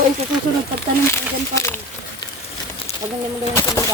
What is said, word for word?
Ay, sa susunod pagtanim, hanggang pa rin. Pag hindi mo gawin sa lugar.